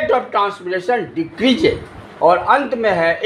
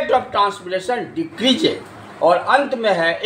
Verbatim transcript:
of transmission decrease है और अंत में है